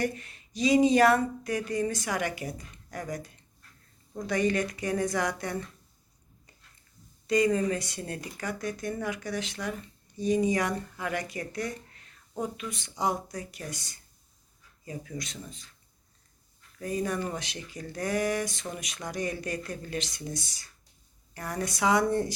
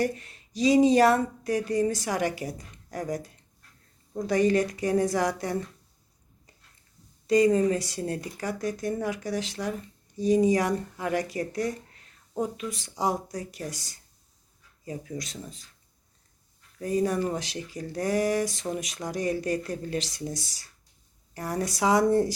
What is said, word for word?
yin yang dediğimiz hareket. Evet. Burada iletkene zaten değmemesine dikkat edin arkadaşlar. Yin yang hareketi otuz altı kez yapıyorsunuz. Ve inanılmaz şekilde sonuçları elde edebilirsiniz. Yani saniye